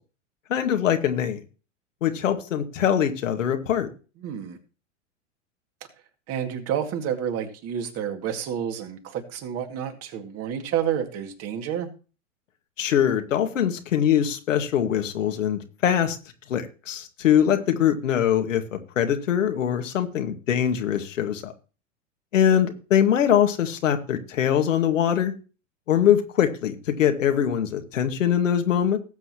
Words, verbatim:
kind of like a name, which helps them tell each other apart. Hmm. And do dolphins ever like use their whistles and clicks and whatnot to warn each other if there's danger? Sure, dolphins can use special whistles and fast clicks to let the group know if a predator or something dangerous shows up. And they might also slap their tails on the water or move quickly to get everyone's attention in those moments.